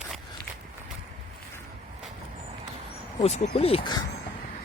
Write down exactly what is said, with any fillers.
Ось кукулейка.